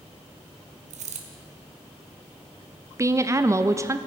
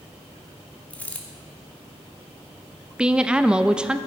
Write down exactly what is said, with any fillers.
Being an animal which hunts